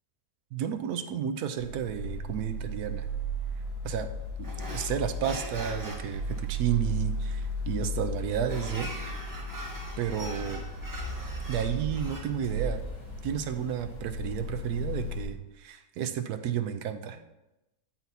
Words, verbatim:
Yo no conozco mucho acerca de comida italiana. O sea, sé las pastas, de que fettuccini y estas variedades, ¿no? Pero de ahí no tengo idea. ¿Tienes alguna preferida, preferida de que este platillo me encanta?